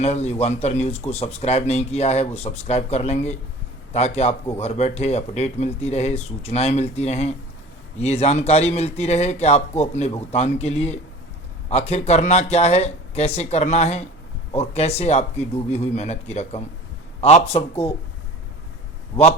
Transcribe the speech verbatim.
channel युगांतर news को subscribe नहीं किया है वो सब्सक्राइब कर लेंगे ताकि आपको घर बैठे अपडेट मिलती रहे, सूचनाएं मिलती रहें, ये जानकारी मिलती रहे कि आपको अपने भुगतान के लिए आखिर करना क्या है, कैसे करना है और कैसे आपकी डूबी हुई मेहनत की रकम आप सबको वापस